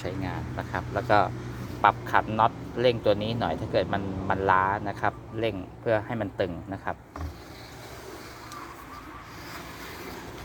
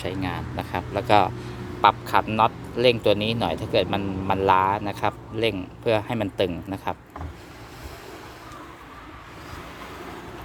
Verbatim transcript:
ใช้งานนะครับแล้วก็ปรับขันน็อตเร่งตัวนี้หน่อยถ้าเกิดมันมันล้านะครับเร่งเพื่อให้มันตึงนะครับ